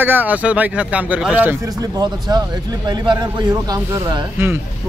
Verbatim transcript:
असद भाई के साथ काम करके? सीरियसली बहुत अच्छा। एक्चुअली पहली बार अगर कोई हीरो काम कर रहा है